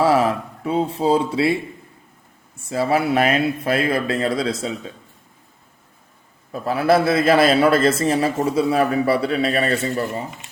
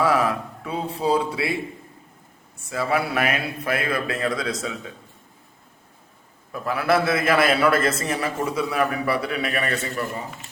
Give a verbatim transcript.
Two four three seven nine five அப்படிங்கிறது result. இப்போ பன்னெண்டாம் தேதிக்கான என்னோட கெஸ்ஸிங் என்ன கொடுத்துருந்தேன் அப்படின்னு பார்த்துட்டு இன்றைக்கான கெஸ்ஸிங் பார்ப்போம்.